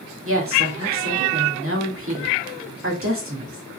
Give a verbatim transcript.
Yes, I have said it and now repeat it. Our destinies,